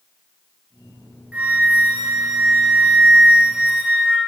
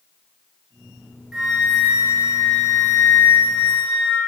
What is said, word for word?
(no speech)